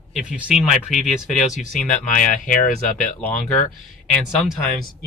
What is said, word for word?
If you've seen my previous videos, you've seen that my uh, hair is a bit longer, and sometimes